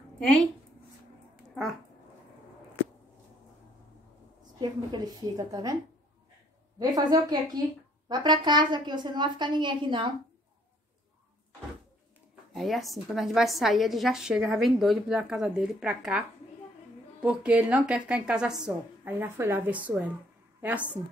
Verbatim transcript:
Hein? Ó. Espia como é que ele fica, tá vendo? Vem fazer o que aqui? Vai pra casa que você não vai ficar ninguém aqui, não. Aí assim, quando a gente vai sair, ele já chega, já vem doido da casa dele pra cá. Porque ele não quer ficar em casa só. Aí já foi lá ver Sueli. É assim.